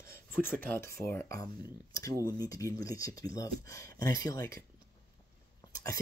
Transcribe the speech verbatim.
food for thought for um people who need to be in relationship to be loved. And I feel like